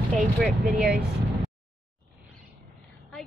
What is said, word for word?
favorite videos.